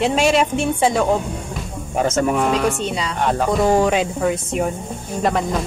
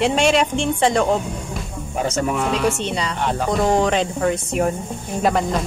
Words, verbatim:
Yan, may ref din sa loob. Para sa mga sa may kusina. Alak. Puro Red Horse yun. Yung laman nun.